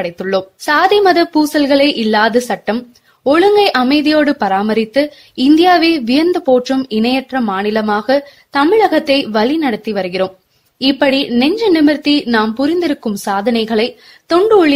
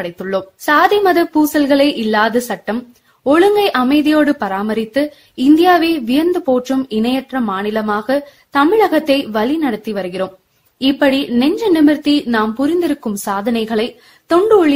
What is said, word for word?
படைத்துள்ளோம். சாதி மத பூசல்களே இல்லாத சட்டம், ஒழுங்கை அமைதியோடு பராமரித்து இந்தியாவை வியந்து போற்றும் இணையற்ற மாநிலமாக தமிழகத்தை வழி நடத்தி வருகிறோம். இப்படி நெஞ்சு நிமிர்த்தி நாம் புரிந்திருக்கும் சாதனைகளை தொண்டு